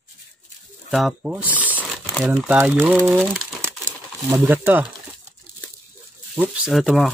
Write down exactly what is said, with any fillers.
Tapos meron tayong mabigat to. Oops, ano to mga